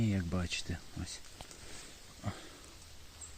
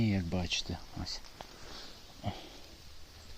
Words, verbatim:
Як бачите, ось